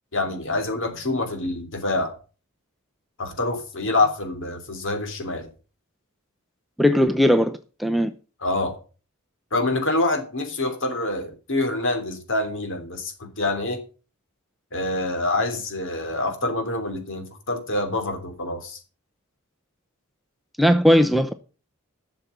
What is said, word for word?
يعني عايز اقول لك شومة في الدفاع، هختاره في يلعب في ال- في الظهير الشمال. ورجله تجيره برضه، تمام. اه، رغم ان كان الواحد نفسه يختار آه، تيو هرنانديز بتاع الميلان، بس كنت يعني ايه، آه عايز آه اختار ما بينهم الاثنين، فاخترت بافارد وخلاص. لا كويس بقى.